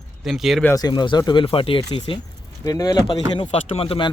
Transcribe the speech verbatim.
దీనికి air bags ఏం రావు sir. Twelve forty eight CC రెండు వేల పదిహేను ఫస్ట్ మంత్ మ్యాన్